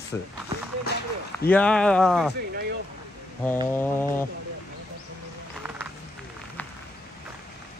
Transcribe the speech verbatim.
是。いやー。ほー。